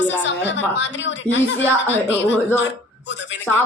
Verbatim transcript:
ஈஸியா